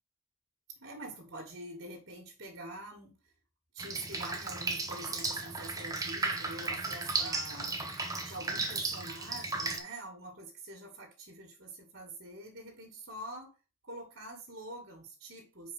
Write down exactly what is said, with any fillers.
É, mas tu pode, de repente, pegar te inspirar em algumas coisas que são associativas ou a festa de algum personagem, né, alguma coisa que seja factível de você fazer e, de repente, só colocar slogans, tipos.